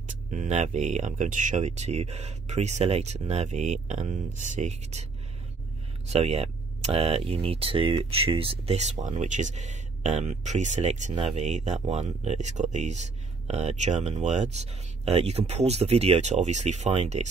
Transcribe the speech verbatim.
Navi. I'm going to show it to you. Pre-select Navi Ansicht. So yeah, uh, you need to choose this one, which is um, pre-select Navi. That one, it's got these uh, German words. Uh, you can pause the video to obviously find it.